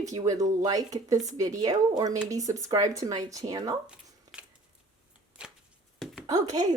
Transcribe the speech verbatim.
if you would like this video or maybe subscribe to my channel. Okay.